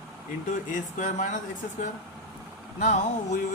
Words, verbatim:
into a square minus x square. Now we